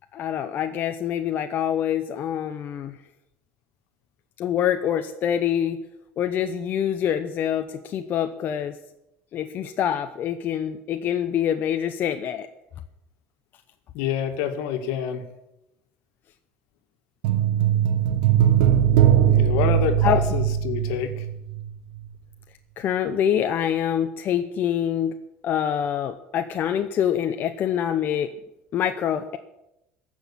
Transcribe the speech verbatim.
I don't, I guess maybe like always um work or study or just use your Excel to keep up, because if you stop, it can it can be a major setback. Yeah, it definitely can. Okay, what other I, classes do you take? Currently, I am taking uh accounting two and economic micro